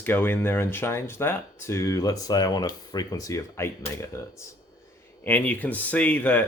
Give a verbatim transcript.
Go in there and change that to, let's say I want a frequency of eight megahertz. And you can see that